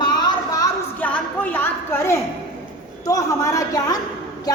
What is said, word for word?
बार बार उस ज्ञान को याद करें तो हमारा ज्ञान